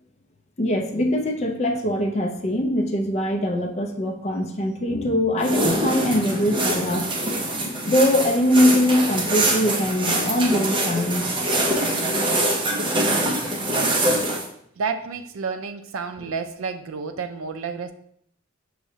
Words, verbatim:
Yes, because it reflects what it has seen, which is why developers work constantly to identify and reduce bias. Though eliminating it completely depends on both sides. That makes learning sound less like growth and more like res-